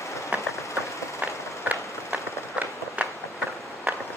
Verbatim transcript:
(no speech)